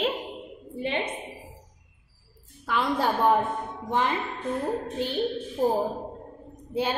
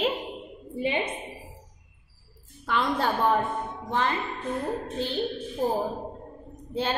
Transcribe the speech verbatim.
let's count the balls. one, two, three, four. There are